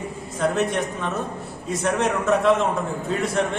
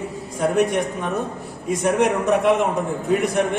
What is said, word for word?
Survey చేస్తున్నారు. ఈ survey రెండు రకాలుగా ఉంటుంది. Field survey,